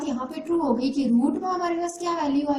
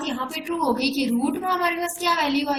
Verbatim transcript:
यहाँ पे ट्रू होगी कि रूट में हमारे पास क्या वैल्यू